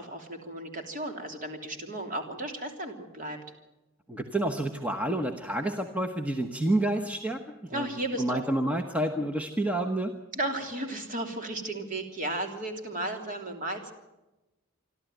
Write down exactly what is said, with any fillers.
auf offene Kommunikation, also damit die Stimmung auch unter Stress dann gut bleibt. Gibt es denn auch so Rituale oder Tagesabläufe, die den Teamgeist stärken? Auch So hier bist du gemeinsame Mahlzeiten oder Spieleabende? auch hier bist du auf dem richtigen Weg, ja. Also jetzt gemeinsame Mahlzeiten